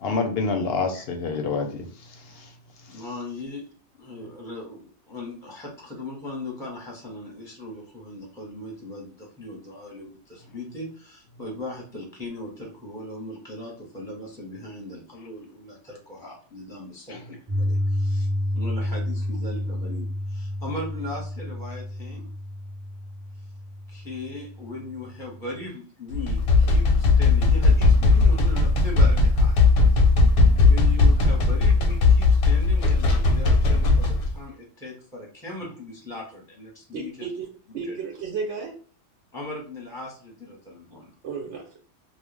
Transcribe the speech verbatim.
अमर बिन अल-आस से है ये रवाजी। हाँ ये حتى قدم يقول أنه كان حسنا يشرب الوقوف عند قول الميت بعد الدفن والدعاء له بالتثبيت وإباحة التلقين وتركه وله أم القراءة فلا بأس بها عند القبر والأولى تركها اقتداء بالصحيح والحديث في ذلك غريب. अमर बिन अल-आस से रिवायत है कि when you have buried me keep standing, ये हदीस में भी उन्होंने अपने बारे में कहा है, when you have buried me keep standing and it takes for a camel to be slaughtered and it's meat. किसने कहा है? अमर बिन अल-आस रज़ियल्लाहु अन्हु।